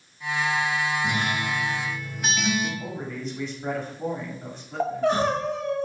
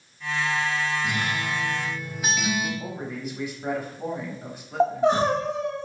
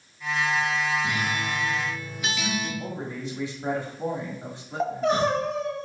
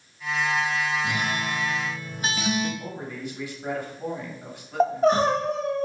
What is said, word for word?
Over these we spread a flooring of split linen.